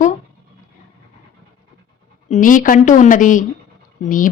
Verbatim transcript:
నీకంటూ ఉన్నది నీ